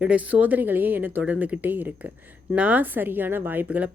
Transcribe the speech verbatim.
என்னுடைய சோதனைகளையே என்னை தொடர்ந்துக்கிட்டே இருக்குது. நான் சரியான வாய்ப்புகளை